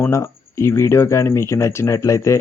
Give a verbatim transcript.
అవునా ఈ వీడియో కానీ మీకు నచ్చినట్లయితే